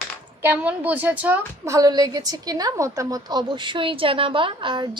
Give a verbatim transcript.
কেমন বুঝেছো, ভালো লেগেছে কিনা মতামত অবশ্যই জানাবা। আর